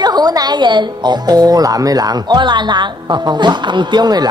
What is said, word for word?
湖南人。哦，湖南的人。湖南人。我杭中的人。